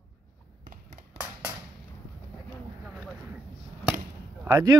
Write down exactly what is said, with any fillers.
Один.